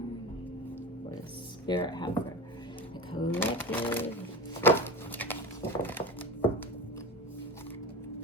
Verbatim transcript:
What does Spirit have for the collective?